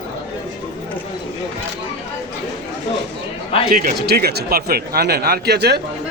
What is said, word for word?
ঠিক আছে ঠিক আছে পারফেক্ট। আর নেন, আর কি আছে?